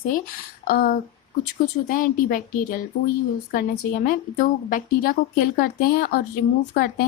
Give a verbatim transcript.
से आ, कुछ कुछ होता है एंटीबैक्टीरियल, वो ही यूज़ करना चाहिए हमें। तो बैक्टीरिया को किल करते हैं और रिमूव करते हैं